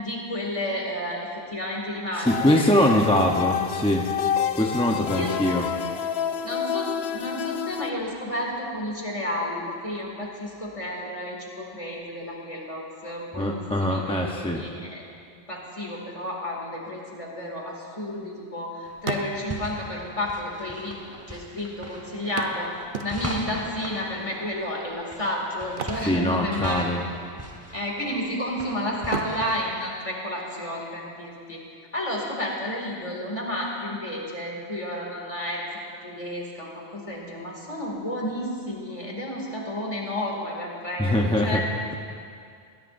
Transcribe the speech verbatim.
Di quelle eh, effettivamente rimaste. Sì, questo l'ho notato, sì, questo l'ho notato anch'io. Non so, non so se mai l'ho scoperto con i cereali, perché io impazzisco per il cibo crazy della Kellogg's. Uh, uh, eh sì. Impazzivo, però hanno dei prezzi davvero assurdi, tipo tre euro e cinquanta per un pacco, che poi lì c'è scritto consigliato una mini tazzina, per me quello è l'assaggio. Cioè sì, no, chiaro. Eh, quindi mi si consuma la scatola in tre colazioni, per dirti. Allora ho scoperto da Lidl una marca invece, di cui ora non è tedesca o qualcosa del genere, ma sono buonissimi ed è uno scatolone enorme per tre. Cioè,